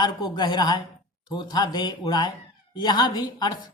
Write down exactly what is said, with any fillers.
को गहराए थोथा दे उड़ाए, यहाँ भी अर्थ